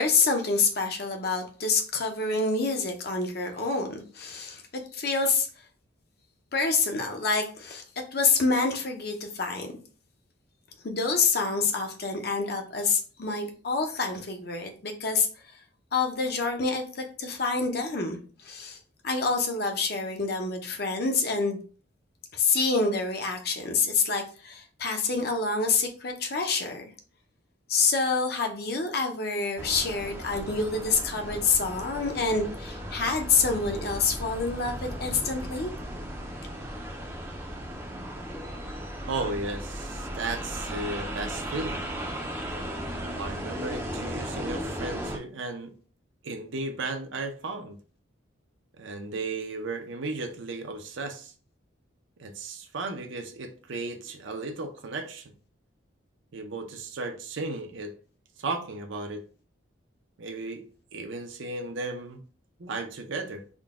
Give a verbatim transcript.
There's something special about discovering music on your own. It feels personal, like it was meant for you to find. Those songs often end up as my all time favorite because of the journey I took to find them. I also love sharing them with friends and seeing their reactions. It's like passing along a secret treasure. So, have you ever shared a newly discovered song and had someone else fall in love with instantly? Oh yes, that's uh, that's feeling. I remember introducing a friend to an indie band I found, and they were immediately obsessed. It's fun because it creates a little connection. You both start singing it, talking about it, maybe even seeing them live together.